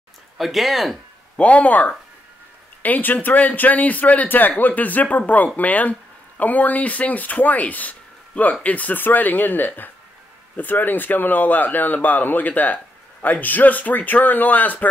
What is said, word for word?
Again, Walmart. Ancient thread, Chinese thread attack. Look, the zipper broke, man. I've worn these things twice. Look, it's the threading, isn't it? The threading's coming all out down the bottom. Look at that. I just returned the last pair.